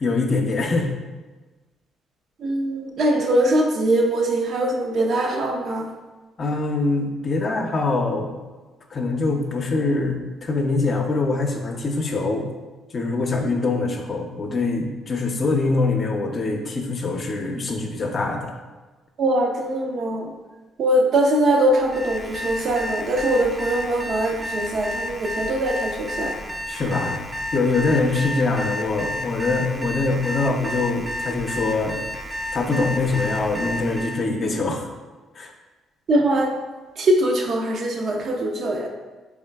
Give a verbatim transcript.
有一点点。嗯，那你除了收集模型，还有什么别的爱好吗？嗯，别的爱好可能就不是特别明显，或者我还喜欢踢足球。就是如果想运动的时候，我对就是所有的运动里面，我对踢足球是兴趣比较大的。哇，真的吗？我到现在都看不懂足球赛呢，但是我的朋友们很爱足球赛，他们每天都在看球赛。是吧？有有的人是这样的，我我的我的我的老婆就她就说，她不懂为什么要那么多人去追一个球。喜欢踢足球还是喜欢看足球呀？